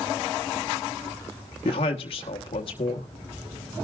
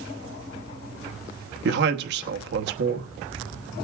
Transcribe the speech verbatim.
He hides herself once more.